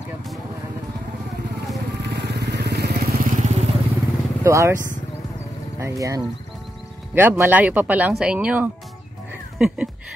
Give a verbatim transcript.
two hours. Ayan. Gab, malayo pa pala ang sa inyo.